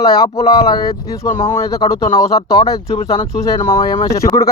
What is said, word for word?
యాపులా తీసుకొని మొహం అయితే కడుగుతున్నా. ఒకసారి తోట అయితే చూపిస్తాను, చూసేయండి మామ. ఏమైనా చిక్కుడు